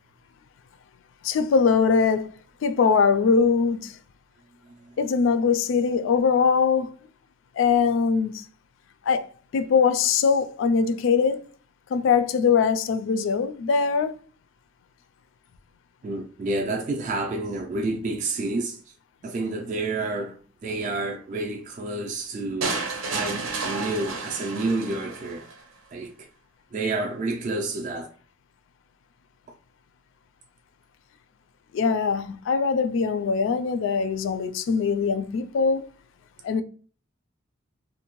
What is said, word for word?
Too polluted, people are rude, it's an ugly city overall, and I, people are so uneducated compared to the rest of Brazil there. Mm, yeah, that could happen in a really big cities. I think that they are they are really close to like new as a New Yorker. Like they are really close to that. Yeah, I'd rather be on Goiânia. There is only two million people, and